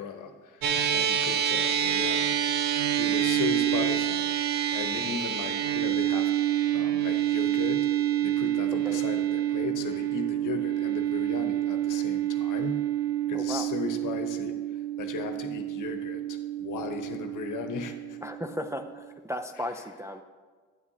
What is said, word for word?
Uh, because, uh, it was so inspiring. And then even like, you know, they have um, like yogurt, they put that on the side of their plate, so they eat the yogurt and the biryani at the same time. Because oh, wow. It's so spicy that you have to eat yogurt while eating the biryani. That's spicy, damn.